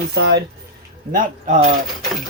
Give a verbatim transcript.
inside. And that uh,